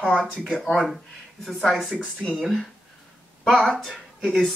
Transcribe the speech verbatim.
hard to get on. It's a size sixteen, but it is